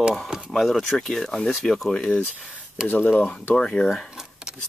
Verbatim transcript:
My little trick on this vehicle is there's a little door here. Just